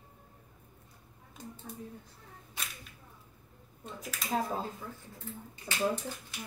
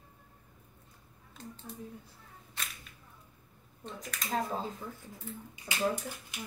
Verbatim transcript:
What's the cap off? A broken?